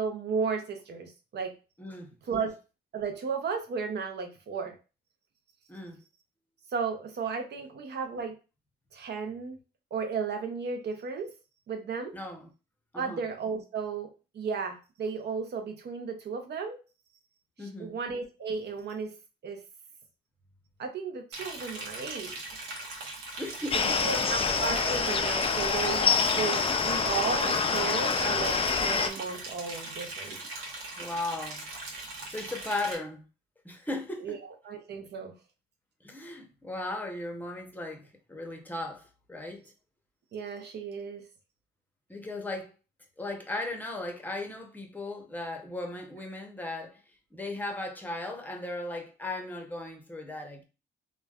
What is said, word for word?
more sisters. Like Mm, plus the two of us, we're now like four. mm, So so I think we have like ten or eleven year difference with them. no. But Uh-huh. they're also, yeah, they also, between the two of them, sh- Mm-hmm. one is eight and one is is I think the two of them are eight. The two of them are, are eight now, so they they we all as parents are like ten months old difference. Wow. So it's a pattern. Yeah, I think so. Wow, your mom is like really tough, right? Yeah, she is. Because like like I don't know, like I know people that women women that they have a child and they're like, I'm not going through that again.